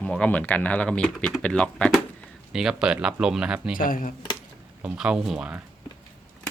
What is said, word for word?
หมวกก็เหมือนกันนะครับแล้วก็มีปิดเป็นล็อกแบ็คนี่ก็เปิดรับลมนะครับนี่ครับลมเข้าหัว